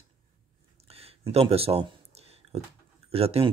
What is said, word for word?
Então, pessoal, eu já tenho um